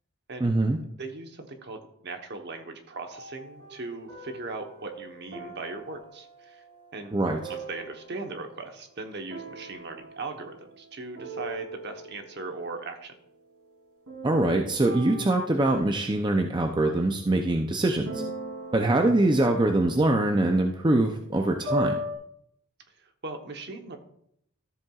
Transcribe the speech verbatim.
And Mhm. they use something called natural language processing to figure out what you mean by your words. And Right. once they understand the request, then they use machine learning algorithms to decide the best answer or action. All right. So you talked about machine learning algorithms making decisions. But how do these algorithms learn and improve over time? Well, machine